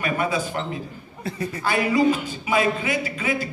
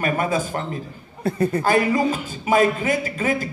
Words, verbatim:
my mother's family. I looked, my great great